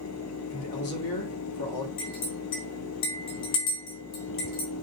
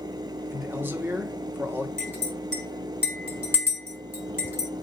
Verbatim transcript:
into Elsevier for all